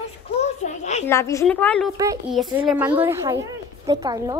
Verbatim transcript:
La Virgen de Guadalupe y este es el hermano de Jai, de Carlos.